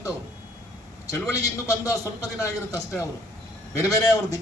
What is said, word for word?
ಚಳುವಳಿಗೆ ಇನ್ನೂ ಬಂದ ಸ್ವಲ್ಪ ದಿನ ಆಗಿರುತ್ತೆ ಅಷ್ಟೇ. ಅವರು ಬೇರೆ ಬೇರೆ ಅವರು